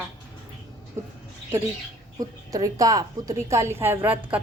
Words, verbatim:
पुत्री पुत्रिका पुत्रिका लिखा है व्रत का